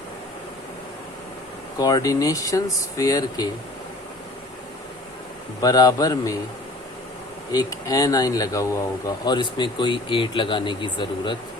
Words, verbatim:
coordination sphere के बराबर में एक एन आइन लगा हुआ होगा और इसमें कोई एट लगाने की ज़रूरत